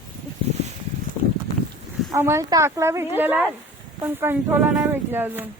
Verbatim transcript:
आम्हाला टाकला भेटलेला आहे पण कंट्रोलला नाही भेटले अजून.